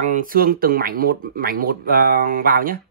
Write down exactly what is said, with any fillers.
xương từng mảnh một mảnh một uh, vào nhé.